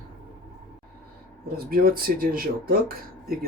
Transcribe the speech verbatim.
Разбьет сиденье так и